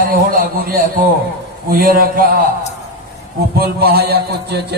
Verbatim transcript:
hol aguria ko uyara ka upul bahaya ko